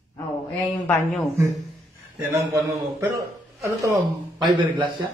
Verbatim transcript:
Oo, oh, yan yung banyo. Yan ang banyo mo. Pero ano to, fiberglass siya?